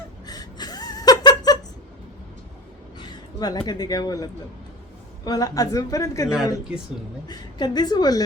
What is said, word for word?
मला कधी काय बोलत नाही, मला अजूनपर्यंत कधी कधीच बोलले